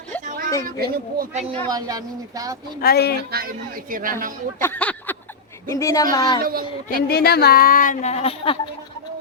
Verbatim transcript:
Ganun po ang pangawala ninyo sa akin. Ay. Nakain mo isira ng utak. Hindi naman. Hindi naman.